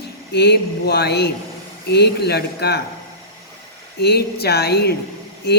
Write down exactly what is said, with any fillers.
a boy एक लड़का, a child